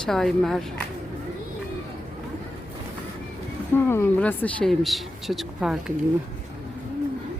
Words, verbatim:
Şaimer. Hmm, burası şeymiş, çocuk parkı gibi.